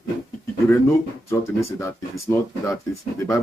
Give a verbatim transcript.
You know, throughout the message that it is not that it's, the Bible